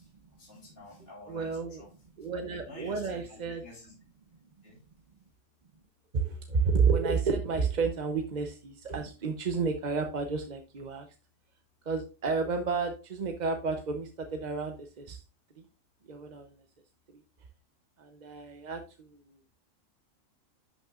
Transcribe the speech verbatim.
Well, when I, when I said when I said my strengths and weaknesses as in choosing a career path, just like you asked, because I remember choosing a career path for me started around S S three, yeah, when I was in S S three, and I had to